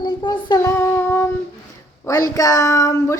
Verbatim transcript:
ওয়ালাইকুম আসসালাম, ওয়েলকাম।